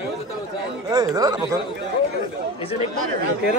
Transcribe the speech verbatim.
Hey, ¿de verdad? ¿Is it like butter?